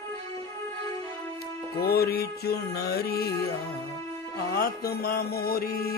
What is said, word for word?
कोरी चुनरिया आत्मा मोरी